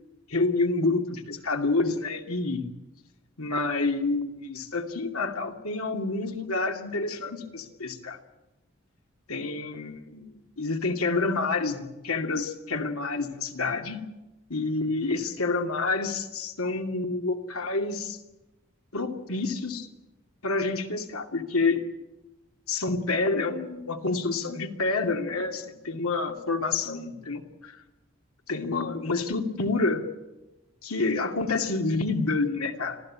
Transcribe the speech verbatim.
reunir um grupo de pescadores, né, e ir. Mas aqui em Natal tem alguns lugares interessantes para se pescar. Tem, existem quebra-mares, quebras, quebra-mares na cidade, e esses quebra-mares são locais propícios para a gente pescar, porque são pedra, é uma construção de pedra, né? Tem uma formação, tem uma, tem uma, uma estrutura que acontece vida ali, né, cara?